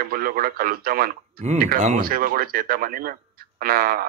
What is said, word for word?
Temple లో కూడా కలుద్దాం అనుకుంటున్నాం. ఇక్కడ భూసేవ కూడా చేద్దామని మన